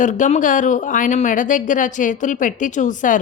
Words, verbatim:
దుర్గమ్మ గారు ఆయన మెడ దగ్గర చేతులు పెట్టి చూశారు.